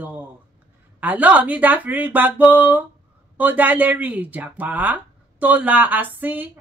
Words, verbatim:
àlọ́ mi dáfírí gbagbó ó dá lérí ìjàpá tó la asín